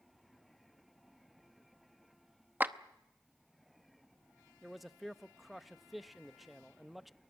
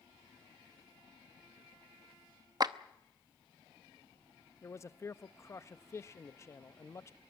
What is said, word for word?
There was a fearful crush of fish in the channel, and much